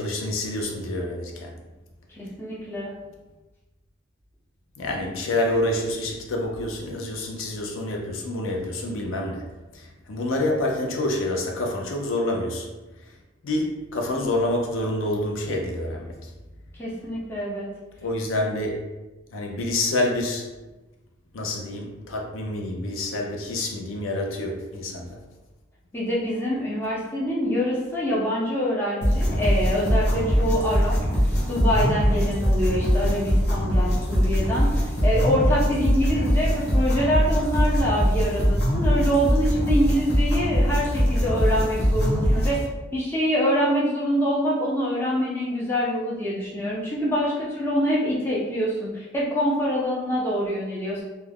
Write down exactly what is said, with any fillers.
çalıştığını hissediyorsun kilo verirken. Kesinlikle. Yani bir şeylerle uğraşıyorsun, işte kitap okuyorsun, yazıyorsun, çiziyorsun, onu yapıyorsun, bunu yapıyorsun, bilmem ne. Bunları yaparken çoğu şey aslında kafanı çok zorlamıyorsun. Dil, kafanı zorlamak zorunda olduğum bir şey dil öğrenmek. Kesinlikle evet. O yüzden de hani bilişsel bir, nasıl diyeyim, tatmin mi diyeyim, bilişsel bir his mi diyeyim, yaratıyor insanda. Bir de bizim üniversitenin yarısı yabancı öğrenci, ee, özellikle çoğu Arap, Dubai'den gelen oluyor, işte Arabistan'dan, Suriye'den. Ee, ortak bir İngilizce ve projelerde onlarla bir aradasın. Öyle olduğun için de İngilizceyi her şekilde öğrenmek zorundasın ve bir şeyi öğrenmek zorunda olmak onu öğrenmenin en güzel yolu diye düşünüyorum. Çünkü başka türlü onu hep itekliyorsun, hep konfor alanına doğru yöneliyorsun.